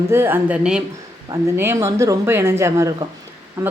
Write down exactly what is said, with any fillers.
வந்து அந்த நேம் அந்த நேம் வந்து ரொம்ப இணைஞ்ச மாதிரி இருக்கும்.